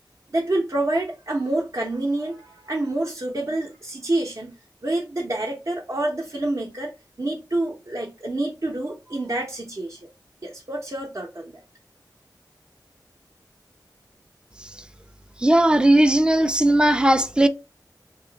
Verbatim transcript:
that will provide a more convenient and more suitable situation where the director or the filmmaker need to like need to do in that situation. Yes, what's your thought on that? Yeah, regional cinema has played